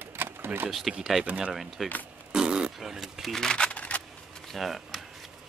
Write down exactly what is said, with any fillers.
We've got sticky tape on the other end too. So